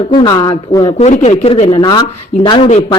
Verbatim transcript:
நான் கோரிக்கை வைக்கிறது என்னன்னா, இந்த ஆளுடைய